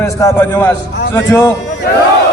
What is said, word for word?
Polska, panie Setuju.